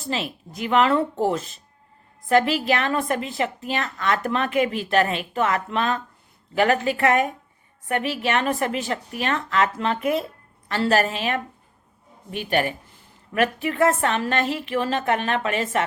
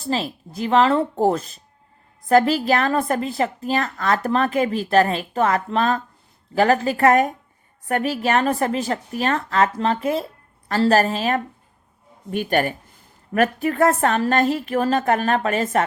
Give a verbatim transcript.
नहीं, जीवाणु कोश। सभी ज्ञान और सभी शक्तियाँ आत्मा के भीतर हैं। एक तो आत्मा गलत लिखा है, सभी ज्ञान और सभी शक्तियाँ आत्मा के अंदर हैं या भीतर है। मृत्यु का सामना ही क्यों न करना पड़े